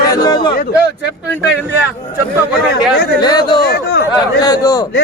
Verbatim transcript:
చెప్తుంటే చెప్తా లేదు.